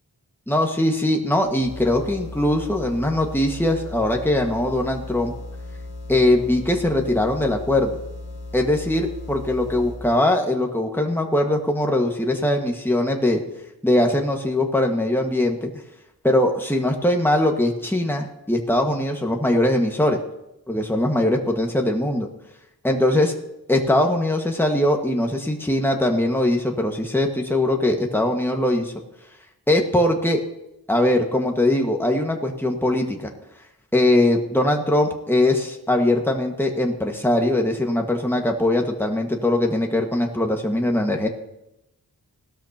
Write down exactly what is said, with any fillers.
No, sí, sí, no, y creo que incluso en unas noticias, ahora que ganó Donald Trump, eh, vi que se retiraron del acuerdo. Es decir, porque lo que buscaba, eh, lo que busca el mismo acuerdo es como reducir esas emisiones de, de gases nocivos para el medio ambiente. Pero si no estoy mal, lo que es China y Estados Unidos son los mayores emisores, porque son las mayores potencias del mundo. Entonces, Estados Unidos se salió y no sé si China también lo hizo, pero sí sé, estoy seguro que Estados Unidos lo hizo es porque, a ver, como te digo, hay una cuestión política. Eh, Donald Trump es abiertamente empresario, es decir, una persona que apoya totalmente todo lo que tiene que ver con la explotación minera energética.